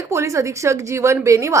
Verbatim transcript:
police अधीक्षक जीवन बेनीवाल